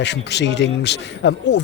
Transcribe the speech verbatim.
proceedings, um, all